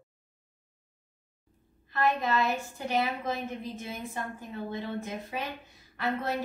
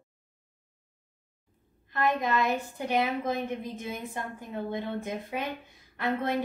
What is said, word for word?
Hi guys, today I'm going to be doing something a little different. I'm going to